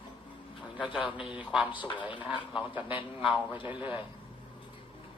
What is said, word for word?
มันก็จะมีความสวยนะฮะเราจะเน้นเงาไปเรื่อย